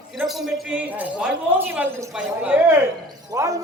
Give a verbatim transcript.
சிறப்பும் பெற்று வாழ்வோங்கி வாழ்ந்திருப்பாய்.